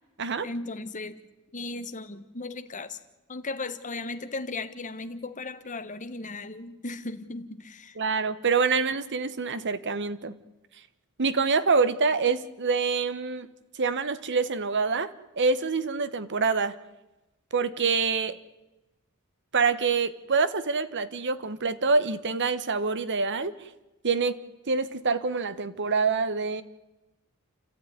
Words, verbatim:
Ajá. Entonces, y son muy ricas. Aunque pues obviamente tendría que ir a México para probar la original. Claro, pero bueno, al menos tienes un acercamiento. Mi comida favorita es de, mm, se llaman los chiles en nogada. Esos sí son de temporada, porque para que puedas hacer el platillo completo y tenga el sabor ideal, tiene, tienes que estar como en la temporada de